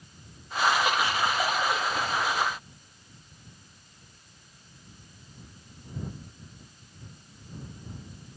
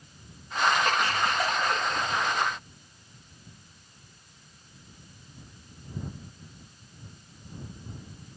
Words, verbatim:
(no speech)